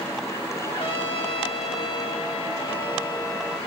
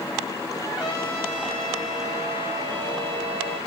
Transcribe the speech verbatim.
(no speech)